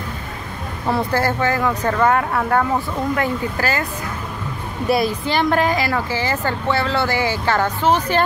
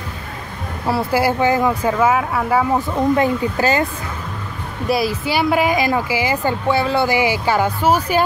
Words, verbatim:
Como ustedes pueden observar, andamos un veintitrés de diciembre en lo que es el pueblo de Cara Sucia.